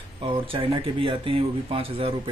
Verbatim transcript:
और चाइना के भी आते हैं, वो भी पाँच हजार रुपये